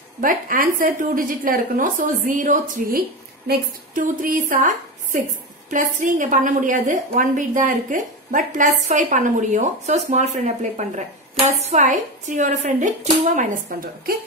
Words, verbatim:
But answer two digit la irukano. So zero three. Next two threes are six. Plus three inga panna mudiyadhu. one bit da irukku. But plus five panna mudiyum. So small friend apply pandren. Plus five, three oda friend two minus pandren. Okay.